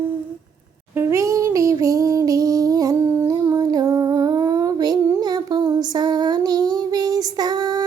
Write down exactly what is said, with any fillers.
వేడి వేడి అన్నములో వెన్న పూస నీ వేస్తా